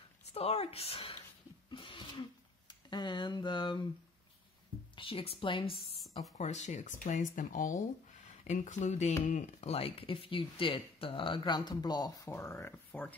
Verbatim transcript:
storks. And um, she explains, of course, she explains them all, including like if you did the Grand Tableau for forty